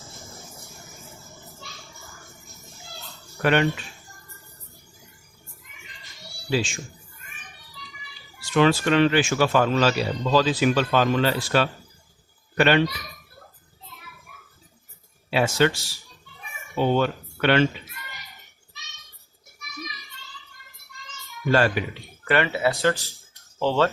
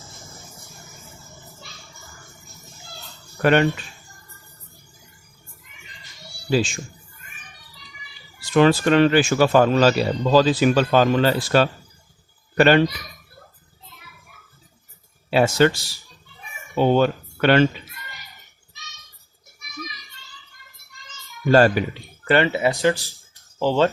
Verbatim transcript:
Current ratio. Students current ratio का formula क्या है? बहुत ही सिंपल फार्मूला है इसका। Current assets over current liability. Current assets over